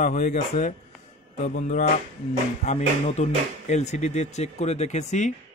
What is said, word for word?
হয়ে গেছে। তো বন্ধুরা আমি নতুন এলসিডি দিয়ে চেক করে দেখেছি